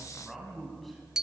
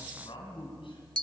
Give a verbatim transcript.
Round.